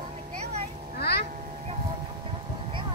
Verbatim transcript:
Hả?